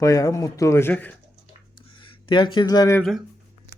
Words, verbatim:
bayağı mutlu olacak. Diğer kediler evde.